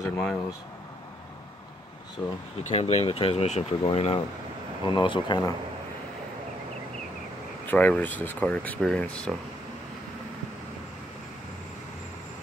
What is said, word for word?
miles, so you can't blame the transmission for going out. Who knows what kind of drivers this car experienced. So